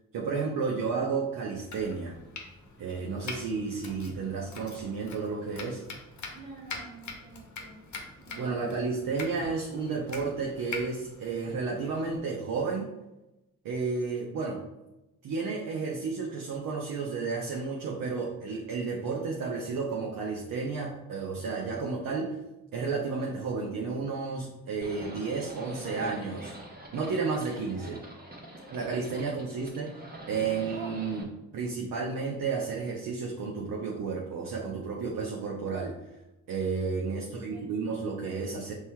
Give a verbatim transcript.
Yo, por ejemplo, yo hago calistenia. Eh, no sé si, si tendrás conocimiento de lo que es. Bueno, la calistenia es un deporte que es eh, relativamente joven. Eh, bueno, tiene ejercicios que son conocidos desde hace mucho, pero el, el deporte establecido como calistenia, eh, o sea, ya como tal, es relativamente joven. Tiene unos eh, diez, once años. No tiene más de quince. La calistenia consiste en principalmente hacer ejercicios con tu propio cuerpo, o sea, con tu propio peso corporal. Eh, en esto incluimos lo que es hacer